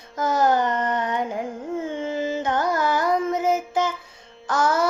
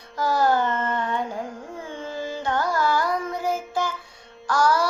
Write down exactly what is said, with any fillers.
ಆನಂದಾಮೃತ ಆ